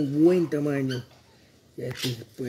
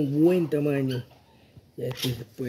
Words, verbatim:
Un buen tamaño. Ya este después.